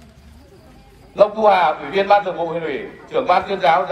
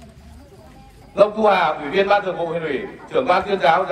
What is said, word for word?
Long Thu Hà, Ủy viên Ban Thường vụ Huyện ủy, trưởng ban tuyên giáo